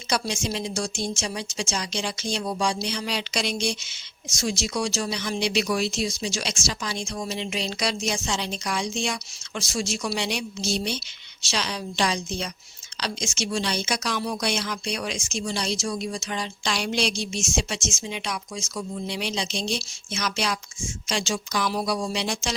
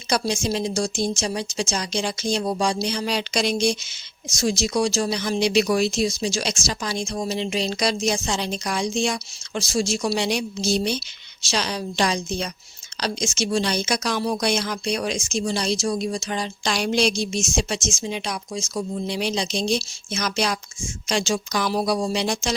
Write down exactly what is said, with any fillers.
Cup में से मैंने दो तीन चम्मच बचा के रख लिए, वो बाद में हम ऐड करेंगे। सूजी को जो मैं हमने भिगोई थी उसमें जो एक्स्ट्रा पानी था वो मैंने ड्रेन कर दिया, सारा निकाल दिया और सूजी को मैंने घी में डाल दिया। अब इसकी बुनाई का काम होगा यहाँ पे, और इसकी बुनाई जो होगी वो थोड़ा टाइम लेगी, बीस से पच्चीस मिनट आपको इसको भूनने में लगेंगे। यहाँ पे आपका जो काम होगा वो मेहनत